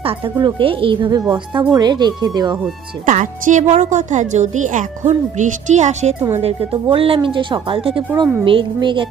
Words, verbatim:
পাতাগুলোকে এইভাবে বস্তা ভরে রেখে দেওয়া হচ্ছে। তার চেয়ে বড় কথা, যদি এখন বৃষ্টি আসে, তোমাদেরকে তো বললামই যে সকাল থেকে পুরো মেঘ মেঘ